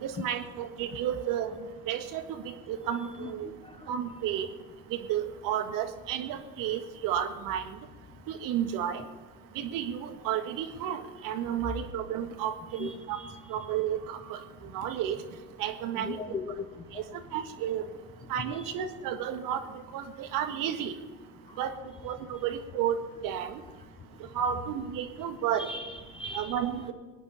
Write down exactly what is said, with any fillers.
This might help reduce the pressure to be com- compete with the others and frees your mind to enjoy with the you already have. And memory problems often comes from a lack of knowledge, like many people face a faci- financial struggle not because they are lazy, but because nobody taught them how to make a work uh, money.